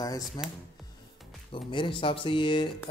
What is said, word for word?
है इसमें। तो मेरे हिसाब से ये